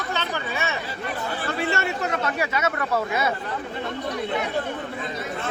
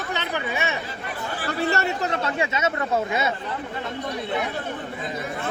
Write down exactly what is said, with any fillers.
ಜಾಗ ಬಿಡ್ರಪ್ಪ ಅವ್ರಿಗೆ